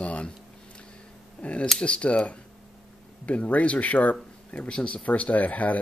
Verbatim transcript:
on. And it's just uh, been razor sharp ever since the first day I've had it.